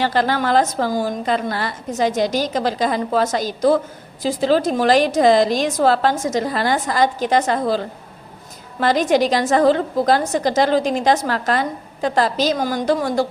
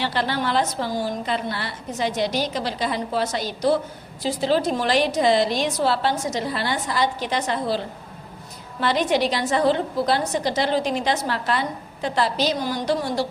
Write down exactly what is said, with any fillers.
Karena malas bangun, karena bisa jadi keberkahan puasa itu justru dimulai dari suapan sederhana saat kita sahur. Mari jadikan sahur bukan sekedar rutinitas makan, tetapi momentum untuk